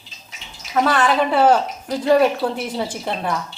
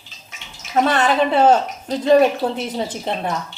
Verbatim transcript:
అమ్మ అరగంట ఫ్రిడ్జ్లో పెట్టుకొని తీసిన చికెన్ రా.